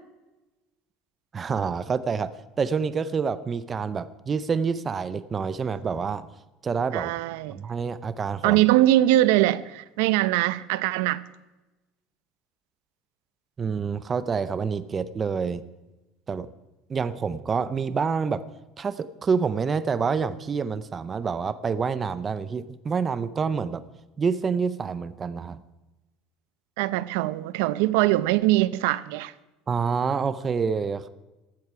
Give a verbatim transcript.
อ่าเข้าใจครับแต่ช่วงนี้ก็คือแบบมีการแบบยืดเส้นยืดสายเล็กน้อยใช่ไหมแบบว่าจะได้ใชแบบทำ่ให้อาการของเราตอนนี้ต้องยิ่งยืดเลยแหละไม่งั้นนะอาการหนักอืมเข้าใจครับอันนี้เก็ตเลยแต่แบบอย่างผมก็มีบ้างแบบถ้าสคือผมไม่แน่ใจว่าอย่างพี่อะมันสามารถแบบว่าไปว่ายน้ำได้ไหมพี่ว่ายน้ำมันก็เหมือนแบบยืดเส้นยืดสายเหมือนกันนะครับ แต่แบบแถวแถวที่ปออยู่ไม่มีสระไงอ่าโอเค